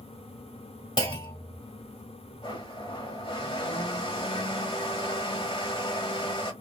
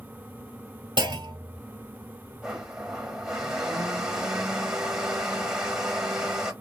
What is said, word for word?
(no speech)